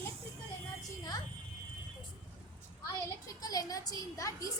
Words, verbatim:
electrical ಎನರ್ಜಿನ ಆ electrical ಎನರ್ಜಿಯಿಂದ DC